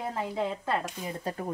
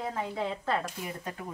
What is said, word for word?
അതിൻ്റെ അകത്ത് അടത്തി എടുത്തിട്ട്